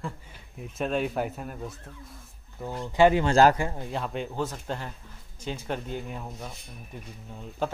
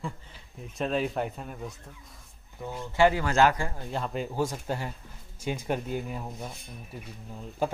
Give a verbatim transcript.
इच्छाधारी Python है दोस्तों। तो खैर ये मजाक है, यहाँ पे हो सकता है चेंज कर दिए गए होगा उनके जिग्नल, पता